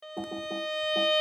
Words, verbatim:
(no speech)